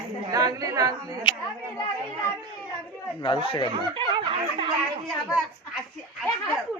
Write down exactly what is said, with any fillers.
लागली लागली लागू शकत नाही.